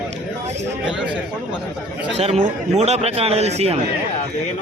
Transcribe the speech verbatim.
sir ಮೂಡೋ ಪ್ರಕರಣದಲ್ಲಿ CM